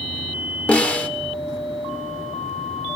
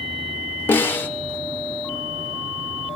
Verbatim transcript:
(no speech)